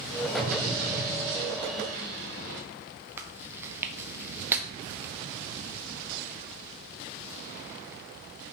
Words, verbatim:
(no speech)